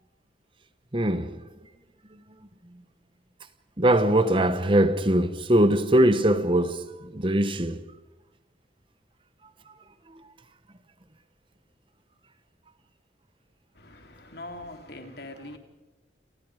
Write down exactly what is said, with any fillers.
Hmm. That's what I've heard too. So the story itself was the issue. No, not entirely.